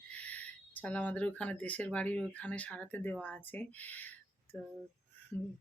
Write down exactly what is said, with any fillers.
চলো আমাদের ওখানে দেশের বাড়ির ওইখানে সারাতে দেওয়া আছে, তো